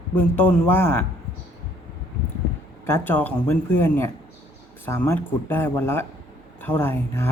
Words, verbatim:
เบื้องต้นว่าการ์ดจอของเพื่อนๆเนี่ยสามารถขุดได้วันละเท่าไหร่นะครับ